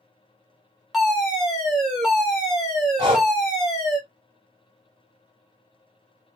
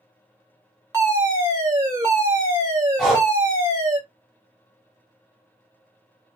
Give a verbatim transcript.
(no speech)